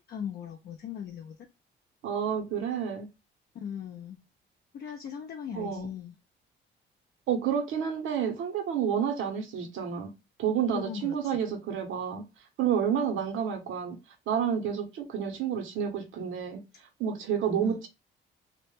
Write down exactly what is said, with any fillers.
한 거라고 생각이 되거든? 아, 그래? 음, 그래야지 상대방이 어. 알지. 어, 그렇긴 한데 상대방은 원하지 않을 수 있잖아. 더군다나 그건 친구 그렇지. 사이에서 그래 봐. 그러면 얼마나 난감할 거야. 나랑은 계속 쭉 그냥 친구로 지내고 싶은데 막 쟤가 너무 음,